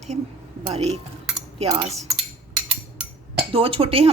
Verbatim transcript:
बारीक प्याज, दो छोटे हम